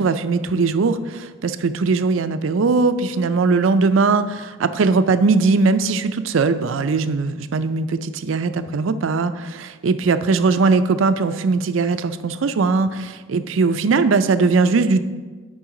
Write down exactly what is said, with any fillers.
On va fumer tous les jours, parce que tous les jours il y a un apéro, puis finalement le lendemain, après le repas de midi, même si je suis toute seule, bah allez, je, me, je m'allume une petite cigarette après le repas, et puis après je rejoins les copains, puis on fume une cigarette lorsqu'on se rejoint, et puis au final, bah, ça devient juste du